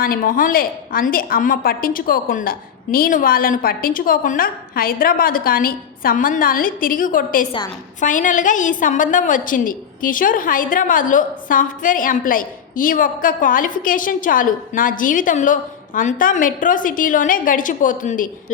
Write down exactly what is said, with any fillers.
అని మొహంలే అంది అమ్మ పట్టించుకోకుండా. నేను వాళ్ళను పట్టించుకోకుండా హైదరాబాదు కానీ సంబంధాలని తిరిగి కొట్టేశాను. ఫైనల్గా ఈ సంబంధం వచ్చింది. కిషోర్ హైదరాబాద్లో సాఫ్ట్వేర్ ఎంప్లాయ్. ఈ ఒక్క క్వాలిఫికేషన్ చాలు నా జీవితంలో అంతా మెట్రో సిటీలోనే గడిచిపోతుంది.